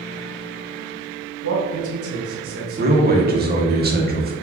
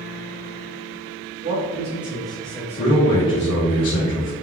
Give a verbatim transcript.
Real wages are the essential